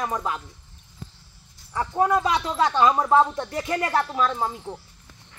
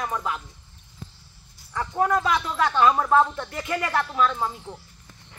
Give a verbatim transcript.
हमर बाबू। अब कोनो बात होगा तो हमर बाबू तो देखे लेगा तुम्हारे मम्मी को।